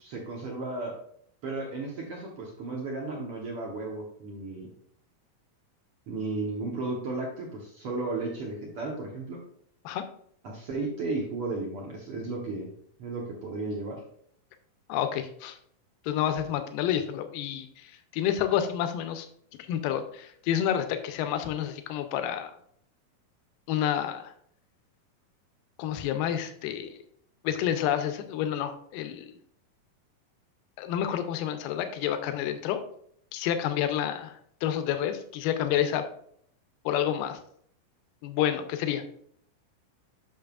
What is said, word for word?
se conserva, pero en este caso, pues como es vegana, no lleva huevo ni, ni ningún producto lácteo, pues solo leche vegetal, por ejemplo, Ajá. aceite y jugo de limón, es, es lo que, es lo que podría llevar. Ah, ok. Entonces nada más es mantenerlo y hacerlo. ¿Y tienes algo así más o menos, perdón, tienes una receta que sea más o menos así como para una, ¿cómo se llama? Este, ¿ves que la ensalada es, bueno, no, el, no me acuerdo cómo se llama la ensalada que lleva carne dentro? Quisiera cambiarla, trozos de res, quisiera cambiar esa por algo más bueno, ¿qué sería?